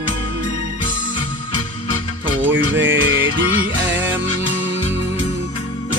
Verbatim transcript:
Thôi về đi em,